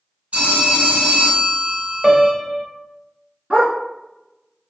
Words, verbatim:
(no speech)